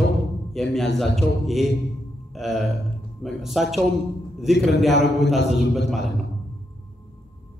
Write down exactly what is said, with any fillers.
የሚያዛቸው ይሄ እሳቸውም ዚክር እንዲያረጉ የታዘዙበት ማለት ነው